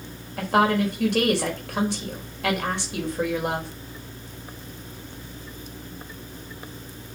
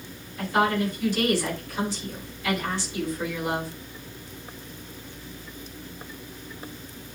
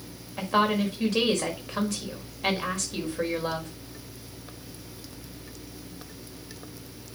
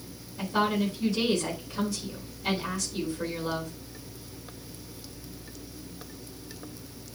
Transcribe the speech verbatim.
I thought in a few days I could come to you and ask you for your love.